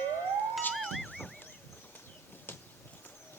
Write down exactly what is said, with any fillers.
(no speech)